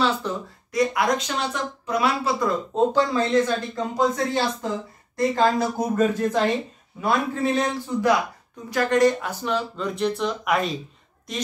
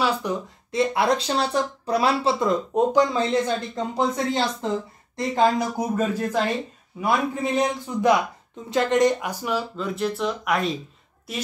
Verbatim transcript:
असतं ते आरक्षणाचं प्रमाणपत्र ओपन महिलेसाठी कंपल्सरी असतं, ते काढणं खूप गरजेचं आहे. नॉन क्रिमिनल सुद्धा तुमच्याकडे असणं गरजेचं आहे.